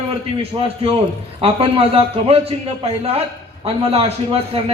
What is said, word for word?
वरती विश्वास ठेवून आपण माझा कमळ चिन्ह पाहिलात आणि मला आशीर्वाद करण्यात